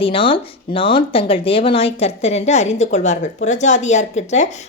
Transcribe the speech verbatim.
அதனால் நான் தங்கள் தேவனாய் கர்த்தர் என்று அறிந்து கொள்வார்கள். புறஜாதியார்கிட்ட